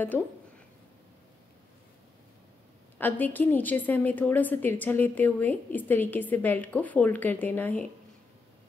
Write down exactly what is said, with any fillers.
तो अब देखिए नीचे से हमें थोड़ा सा तिरछा लेते हुए इस तरीके से बेल्ट को फोल्ड कर देना है।